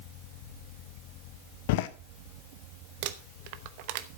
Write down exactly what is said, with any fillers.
(no speech)